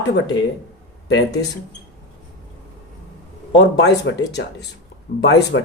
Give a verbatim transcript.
आठ बटे पैंतीस और बाईस बटे चालीस, बाईस बटे